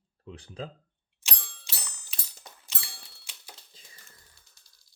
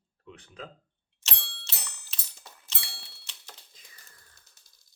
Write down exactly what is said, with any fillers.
보겠습니다.